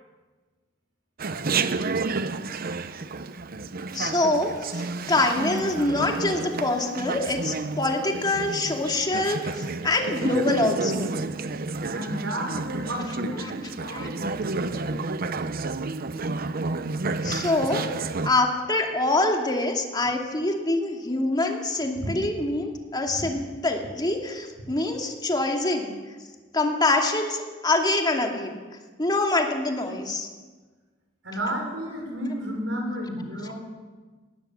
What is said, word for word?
So, kindness is not just the personal, it's political, social, and global also. So, after all this, I feel being human simply means uh, simply means choosing compassions again and again, no matter the noise. And I feel it means remembering, you know,